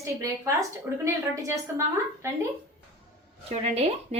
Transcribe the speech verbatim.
Breakfast ఉడుకు నీళ్ళ రొట్టె చేసుకుందామా రండి. చూడండి